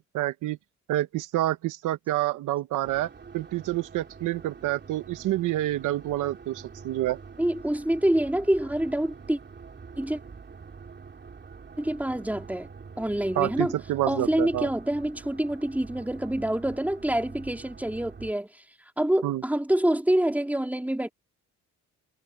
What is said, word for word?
सकता है कि अ, किसका किसका क्या डाउट आ रहा है, फिर टीचर उसको एक्सप्लेन करता है, तो इसमें भी है ये डाउट वाला तो सेक्शन जो है। नहीं, उसमें तो ये है ना कि हर डाउट टीचर के पास जाता है ऑनलाइन हाँ में, है ना। टीचर के पास जाता ऑफलाइन है, में हाँ। क्या होता है, हमें छोटी मोटी चीज में अगर कभी डाउट होता है ना, क्लैरिफिकेशन चाहिए होती है। अब हम्म। हम तो सोचते ही रह जाएंगे ऑनलाइन में बैठ